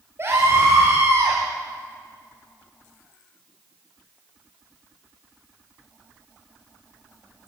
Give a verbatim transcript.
(no speech)